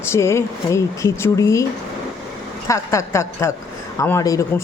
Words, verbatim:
হচ্ছে এই খিচুড়ি থাক থাক থাক থাক আমার এরকম